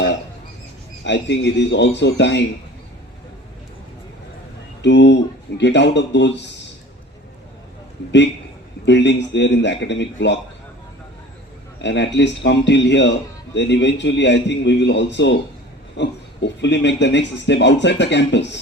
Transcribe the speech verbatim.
Uh, I think it is also time to get out of those big buildings there in the academic block and at least come till here. Then eventually I think we will also hopefully make the next step outside the campus.